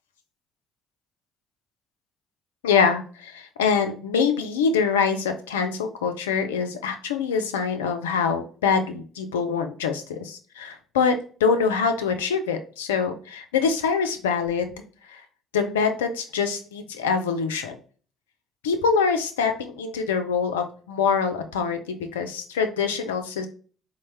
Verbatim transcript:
Yeah. And maybe the rise of cancel culture is actually a sign of how badly people want justice, but don't know how to achieve it. So the desire is valid, the methods just needs evolution. People are stepping into the role of moral authority because traditional systems